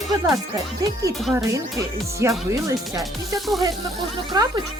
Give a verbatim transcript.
Будь ласка, які тваринки з'явилися після того, як ми кожну крапочку